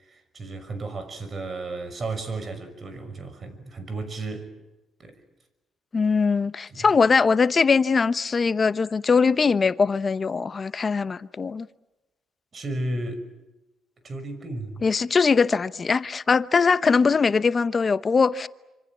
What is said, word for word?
就是很多好吃的，稍微搜一下就都有，就很很多汁。对，嗯，像我在我在这边经常吃一个，就是九丽碧，美国好像有，好像开的还蛮多的，是 Jollibee 也是就是一个炸鸡，哎啊，但是它可能不是每个地方都有，不过